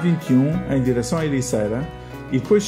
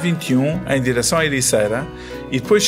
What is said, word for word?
vinte e um em direção à Ericeira e depois